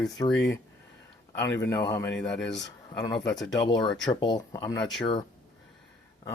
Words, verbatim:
three. I don't even know how many that is. I don't know if that's a double or a triple. I'm not sure.